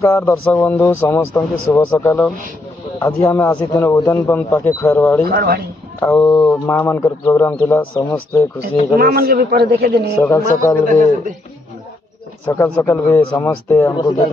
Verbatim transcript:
नमस्कार दर्शक बंधु समस्त की शुभ सकाल। आज आम आसी उदयन बंद पाखे खैरवाड़ी आउ माँ मान प्रोग्राम थिला समस्ते खुशी सकाल सकाल भी सकाल सकाल भी समस्ते हमको